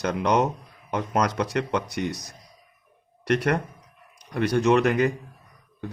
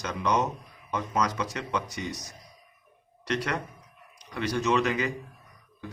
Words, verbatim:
चार नौ और पाँच पचे पच्चीस। ठीक है, अब इसे जोड़ देंगे।